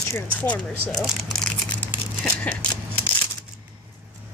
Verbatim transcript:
Transformers, so.